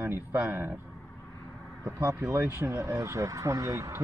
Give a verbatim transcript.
ninety-five. The population as of twenty eighteen